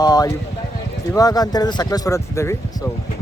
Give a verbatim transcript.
ಇವಾಗ ಅಂತ ಹೇಳಿದ್ರೆ ಸಕಲೇಶ್ಪುರ ಹತ್ತಿದ್ದೇವೆ. ಸೊ